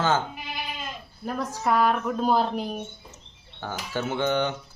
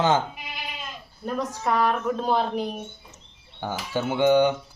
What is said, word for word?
नमस्कार, good morning. हा तर मग